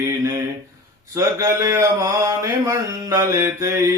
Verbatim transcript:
सकल अमान मंडल ते